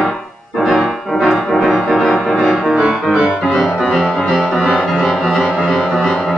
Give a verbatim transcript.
(no speech)